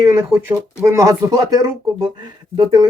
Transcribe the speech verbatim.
Я не хочу вимазувати руку, бо до телефону